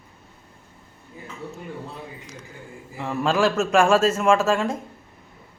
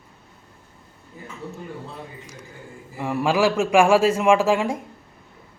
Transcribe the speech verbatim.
మరలా ఇప్పుడు ప్రహ్లాద చేసిన వాటర్ తాగండి.